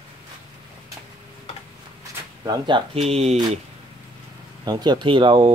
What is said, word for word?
หลังจากที่หลังจากที่เรา